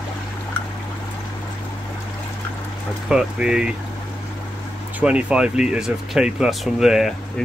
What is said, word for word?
I put the twenty-five litres of K plus from there